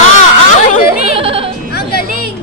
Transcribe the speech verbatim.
Ang galing! Ang galing!